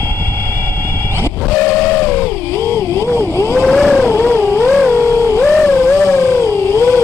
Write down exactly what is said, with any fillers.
(no speech)